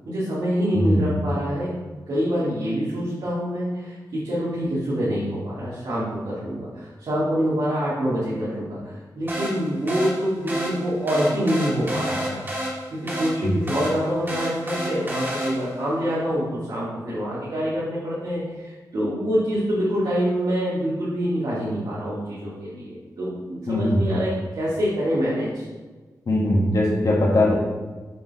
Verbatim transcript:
मुझे समय ही नहीं मिल र पा रहा है। कई बार ये भी सोचता हूँ मैं कि चलो ठीक है, सुबह नहीं हो पा रहा है, शाम को कर लूँगा, शाम को नहीं हो पा रहा आठ नौ बजे कर लूँगा। लेकिन वो तो देखिए वो और भी नहीं हो पा रहा था, क्योंकि सोचिए कुछ और जाता हूँ कार्य करने, वहाँ से कई बार काम ले आता हूँ, तो शाम को फिर वहाँ के कार्य करने पड़ते हैं। तो वो चीज़ तो बिल्कुल टाइम मैं बिल्कुल भी निकाल ही नहीं पा रहा हूँ उन चीज़ों के लिए। तो हुँ, समझ हुँ। नहीं आ रहा है कि कैसे करें मैनेज? हुँ, हुँ। जैसे कि आप बता रहे